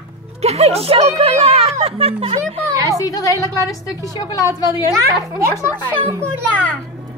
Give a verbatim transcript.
Kijk, chocola! Mm. Jij ziet dat hele kleine stukje chocola terwijl die hele tijd van worst pijn. Ik mag chocola!